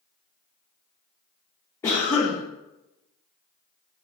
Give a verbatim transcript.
(no speech)